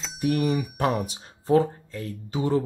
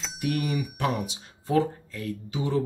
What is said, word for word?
fifteen pounds for a durable